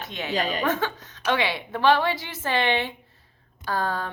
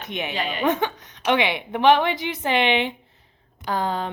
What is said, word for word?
P A O. Yeah, yeah, yeah. Okay, then what would you say... Um,